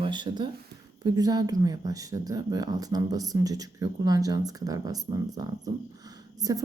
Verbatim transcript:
başladı. Böyle güzel durmaya başladı. Böyle altından basınca çıkıyor. Kullanacağınız kadar basmanız lazım. Sephora